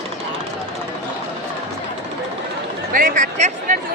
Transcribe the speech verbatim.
మరి కట్ చేస్తున్నాడు.